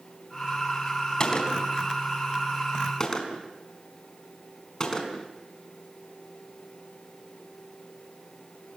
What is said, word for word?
(no speech)